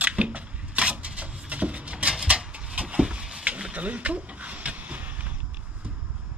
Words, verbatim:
Betul itu.